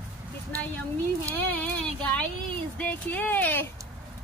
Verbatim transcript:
कितना यम्मी है गाइस, देखिए।